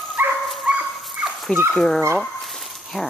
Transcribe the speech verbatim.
Pretty girl. Here.